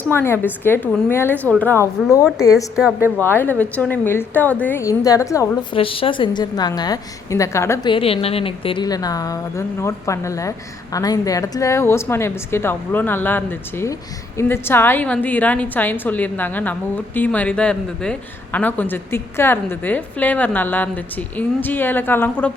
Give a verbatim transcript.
Osmania biscuit உண்மையாலே சொல்கிறேன் அவ்வளோ டேஸ்ட்டு, அப்படியே வாயில் வச்சோடனே மெல்ட் ஆகுது. இந்த இடத்துல அவ்வளோ ஃப்ரெஷ்ஷாக செஞ்சுருந்தாங்க. இந்த கடை பேர் என்னன்னு எனக்கு தெரியல, நான் அதுவும் நோட் பண்ணலை. ஆனால் இந்த இடத்துல உஸ்மானியா பிஸ்கெட் அவ்வளோ நல்லா இருந்துச்சு. இந்த சாய் வந்து இரானி சாய்ன்னு சொல்லியிருந்தாங்க. நம்ம ஊர் டீ மாதிரி தான் இருந்தது, ஆனால் கொஞ்சம் திக்காக இருந்தது. ஃப்ளேவர் நல்லா இருந்துச்சு. இஞ்சி ஏலக்காய்லாம் கூட